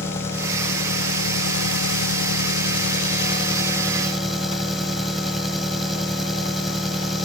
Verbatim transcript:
(no speech)